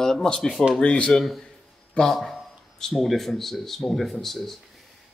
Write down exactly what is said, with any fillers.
Uh, must be for a reason, but small differences, small differences.